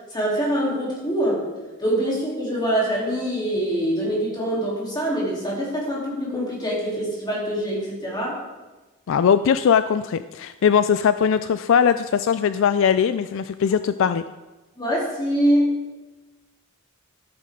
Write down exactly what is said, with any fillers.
Ça va me faire un gros trou, hein. Donc bien sûr que je veux voir la famille et donner du temps dans tout ça, mais ça va peut-être être un peu plus compliqué avec les festivals que j'ai, et cetera. Ah bah, au pire, je te raconterai. Mais bon, ce sera pour une autre fois. Là, de toute façon, je vais devoir y aller, mais ça m'a fait plaisir de te parler. Moi aussi.